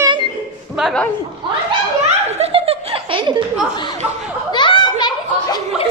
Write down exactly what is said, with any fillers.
Bay bay. Anne ya.